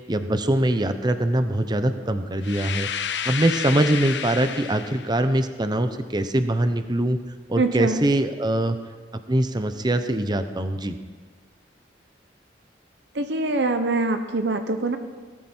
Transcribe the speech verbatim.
या बसों में यात्रा करना बहुत ज़्यादा कम कर दिया है। अब मैं समझ ही नहीं पा रहा कि आखिरकार मैं इस तनाव से कैसे बाहर निकलूँ और अच्छा। कैसे अ, अपनी समस्या से इज़ाद पाऊँ? जी। देखिए, मैं आपकी बातों को ना